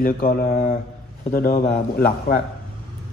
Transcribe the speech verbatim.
Đưa con uh, Photodo và bộ lọc các bạn.